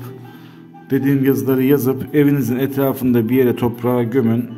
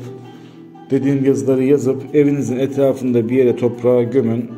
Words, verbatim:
Dediğim yazıları yazıp evinizin etrafında bir yere toprağa gömün.